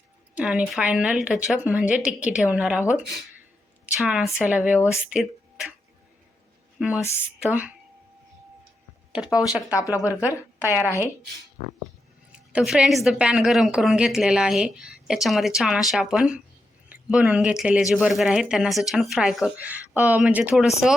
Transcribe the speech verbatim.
आणि final touch-up म्हणजे टिक्की ठेवणार आहोत. छान असायला व्यवस्थित मस्त. तर पाहू शकता आपला बर्गर तयार आहे. तर फ्रेंड्स, द पॅन गरम करून घेतलेला आहे. याच्यामध्ये छान असे आपण बनवून घेतलेले जे बर्गर आहेत त्यांना असं छान फ्राय कर म्हणजे थोडंसं